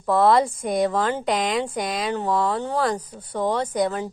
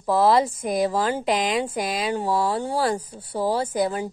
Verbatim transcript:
Paul seven times and won once. So seven